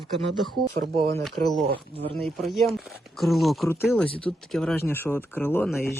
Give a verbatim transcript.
На даху, фарбоване крило, дверний проєм. Крило крутилось і тут таке враження, що от крило наїжджає.